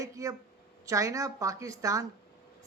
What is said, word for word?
कि अब चाइना पाकिस्तान